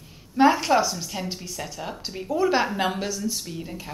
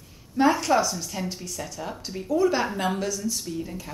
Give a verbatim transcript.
Math classrooms tend to be set up to be all about numbers and speed and calculation.